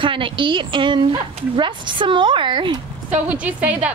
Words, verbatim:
kind of eat and rest some more. So would you say that